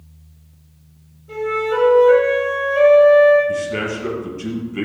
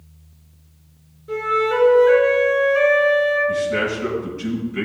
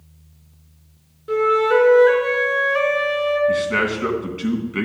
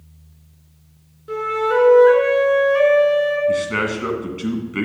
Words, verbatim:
He snatched up the two big